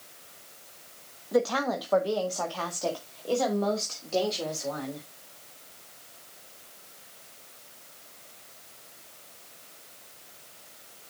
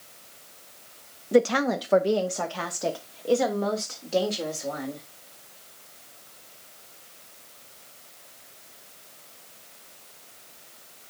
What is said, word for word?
The talent for being sarcastic is a most dangerous one.